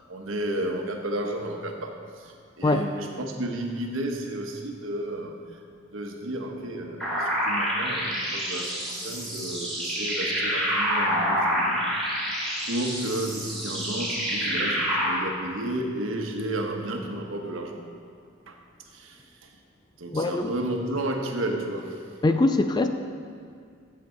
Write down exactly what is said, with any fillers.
On est on gagne pas d'argent, mais on perd pas. Ouais. Et je pense que l'i l'idée, c'est aussi de de se dire: «OK, heu, surtout maintenant, avec l'approche de la soixantaine, de d'essayer d'acheter rapidement un autre lit pour que d'ici quinze ans, tu te dises: "Voilà, j'ai plus de loyer et j'ai un bien qui m'apporte de l'argent"». Donc c'est Ouais, un peu mon plan actuel, tu vois? bah, écoute, c'est très